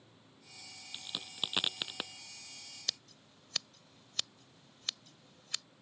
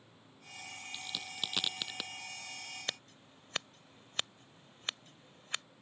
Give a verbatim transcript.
(no speech)